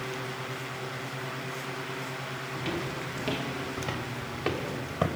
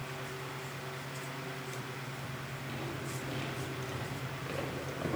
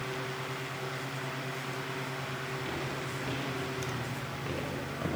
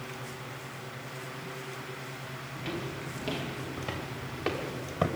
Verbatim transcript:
(no speech)